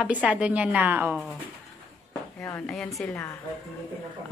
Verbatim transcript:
Kabisado niya na, oh. Ayun, ayan sila.